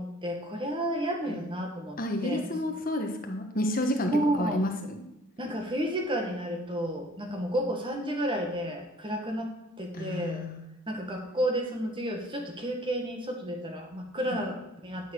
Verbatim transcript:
で、これは病むよなと思っあ、イギリスて、もそうですか？日照時間結構変わりまもす？う、なんか冬時間になると、なんかもう午後さんじぐらいで暗くなってあて、なんか学校でその授業でちょっと休憩に外出たら真っ暗になって